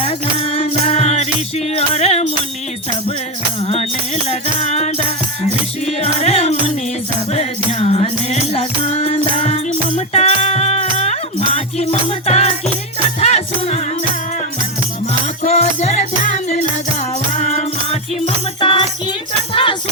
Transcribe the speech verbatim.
लगांदा ऋषि और मुनि सब ध्यान लगांदा ऋषि और मुनि सब ध्यान लगांदा ममता माँ की ममता की कथा सुनांदा माँ को जय ध्यान लगावा माँ की ममता की कथा